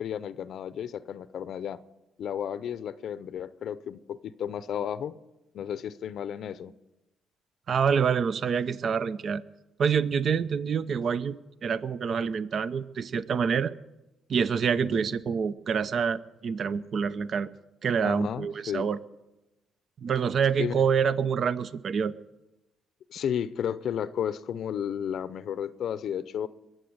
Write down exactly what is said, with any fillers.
crían el ganado allá y sacan la carne allá. La Wagyu es la que vendría, creo que un poquito más abajo. No sé si estoy mal en eso. Ah, vale, vale, no sabía que estaba rankeada. Pues yo, yo tenía entendido que Wagyu era como que los alimentaban de de cierta manera y eso hacía que tuviese como grasa intramuscular la carne, que le daba un muy Ajá, buen sí. sabor. Pero no sabía que Sí, Kobe era como un rango superior. sí, creo que la Kobe es como la mejor de todas y de hecho